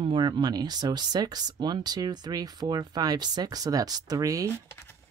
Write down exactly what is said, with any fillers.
more money. So six, one, two, three, four, five, six. So that's three,